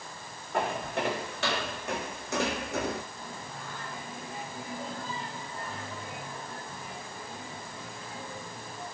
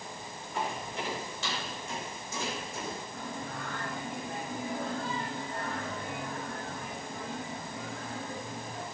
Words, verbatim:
(no speech)